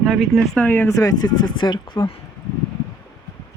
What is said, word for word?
Навіть не знаю, як зветься ця церква.